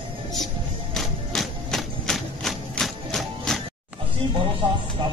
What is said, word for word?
असीम भरोसा